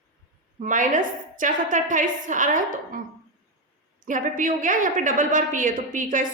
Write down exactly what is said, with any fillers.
minus चार सात अट्ठाईस आ रहा है, तो यहाँ पे पी हो गया, यहाँ पे डबल बार पी है तो पी का